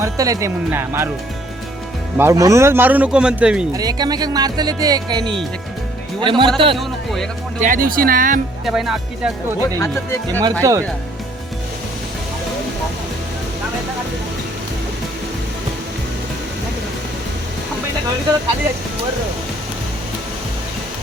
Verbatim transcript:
मरतले ते मुन्ना मारू मारू म्हणूनच मारू नको म्हणतोय मी. अरे एकामेकाक मारतले ते काही नाही मरत. त्या दिवशी ना त्या बाईना अक्कीच्या होते मरत. खाली